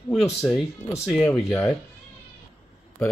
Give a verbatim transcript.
we'll see. We'll see how we go.